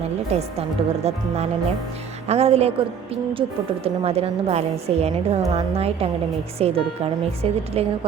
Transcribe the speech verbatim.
നല്ല ടേസ്റ്റാണ് കേട്ടോ, വെറുതെ തിന്നാൻ തന്നെ. അങ്ങനെ അതിലേക്ക് ഒരു പിഞ്ച് ഉപ്പിട്ട് കൊടുത്തിട്ട് മധുരം ഒന്ന് ബാലൻസ് ചെയ്യാനായിട്ട് നന്നായിട്ട് അങ്ങോട്ട് മിക്സ് ചെയ്ത് കൊടുക്കുകയാണ്. മിക്സ് ചെയ്തിട്ടില്ലെങ്കിൽ